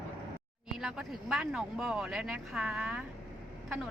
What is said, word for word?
นี้เราก็ถึงบ้านหนองบ่อแล้วนะคะถนน